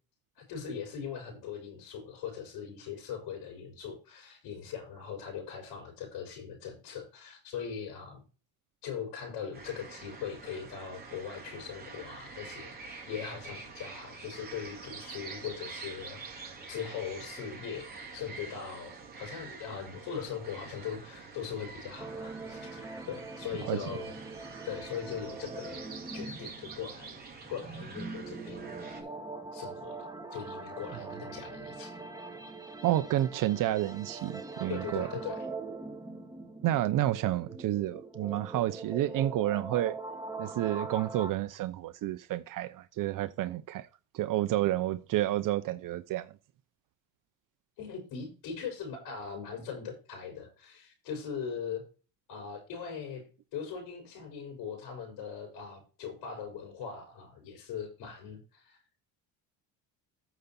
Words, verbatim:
就是也是因为很多因素，或者是一些社会的因素影响，然后他就开放了这个新的政策，所以啊，就看到有这个机会可以到国外去生活啊，这些也好像比较好，就是对于读书或者是之后事业，甚至到好像啊以后的生活好像都都是会比较好的，对，所以就对，所以就有这个决定就过来过来英国这边生活了。就移民过来，跟家人一起。哦，跟全家人一起移民过来。对对对对。那那我想就是我蛮好奇，就是英国人会就是工作跟生活是分开的嘛，就是会分很开嘛。就欧洲人，我觉得欧洲感觉都这样子。的的确是蛮啊、呃、蛮分得开的，就是啊、呃，因为比如说英像英国他们的啊、呃、酒吧的文化啊、呃、也是蛮。